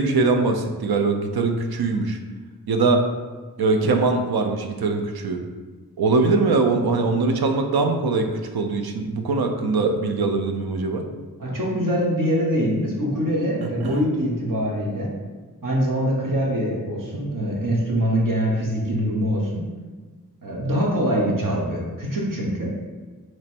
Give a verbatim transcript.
bir şeyden bahsetti galiba. Gitarın küçüğüymüş. Ya da e, keman varmış gitarın küçüğü. Olabilir mi ya? O- Hani onları çalmak daha mı kolay küçük olduğu için? Bu konu hakkında bilgi alabilir miyim acaba? Ha, çok güzel bir yere değindiniz. Ukulele e, boyut itibariyle aynı zamanda klavye olsun, e, enstrümanın genel fiziki durumu olsun. e, Daha kolay bir çalgı. Küçük çünkü.